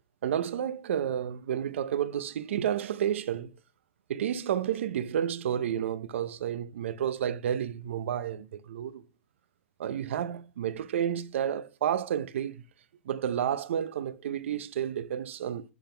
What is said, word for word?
And also, like uh, when we talk about the city transportation, it is completely different story, you know, because in metros like Delhi, Mumbai, and Bengaluru, uh, you have metro trains that are fast and clean, but the last mile connectivity still depends on